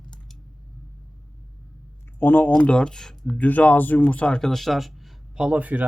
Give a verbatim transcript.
ona on dört. Düz ağızlı yumurta arkadaşlar. Pala fire.